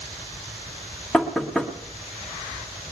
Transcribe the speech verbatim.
(no speech)